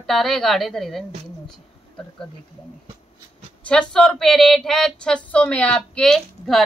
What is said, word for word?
तारे गाड़े धरे रहने मुझे तड़का देख लेंगे। छह सौ रुपये रेट है, छह सौ में आपके घर